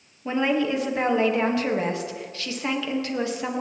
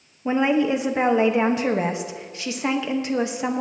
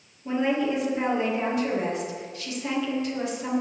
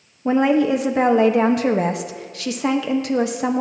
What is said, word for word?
When Lady Isabel lay down to rest, she sank into a somewhat